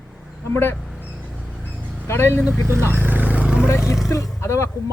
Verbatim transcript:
നമ്മുടെ കടയിൽ നിന്ന് കിട്ടുന്ന നമ്മുടെ ഇത്തിൽ അഥവാ കുമ്മ